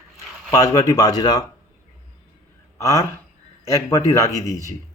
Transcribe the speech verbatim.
পাঁচ বাটি বাজরা আর এক বাটি রাগি দিয়েছি।